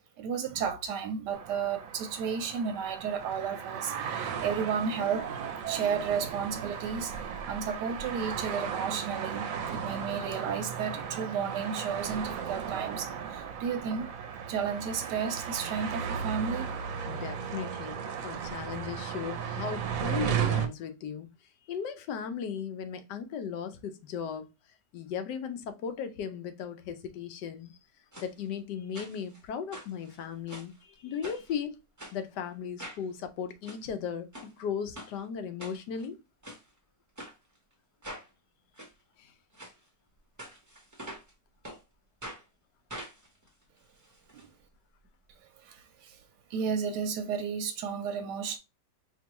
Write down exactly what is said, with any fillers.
It was a tough time, but the situation united all of us. Everyone helped, shared responsibilities, and supported each other emotionally. It made me realize that true bonding shows in difficult times. Do you think challenges test the strength of a family? Definitely. The challenges show how family bonds with you. In my family, when my uncle lost his job, everyone supported him without hesitation. That unity made me proud of my family. Do you feel that families who support each other grow stronger emotionally? Yes, it is a very stronger emotion.